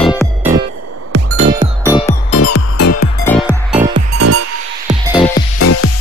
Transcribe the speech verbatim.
(no speech)